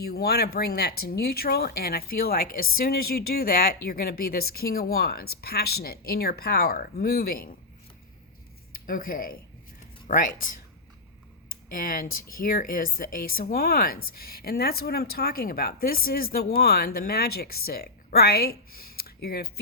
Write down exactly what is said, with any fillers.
You want to bring that to neutral, and I feel like as soon as you do that, you're going to be this King of Wands, passionate, in your power, moving. Okay, right. And here is the Ace of Wands, and that's what I'm talking about. This is the wand, the magic stick, right? You're going to